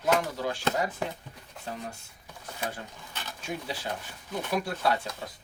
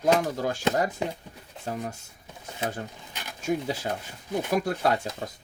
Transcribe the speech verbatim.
плану дорожча версія. Це у нас, скажімо, чуть дешевше. Ну, комплектація просто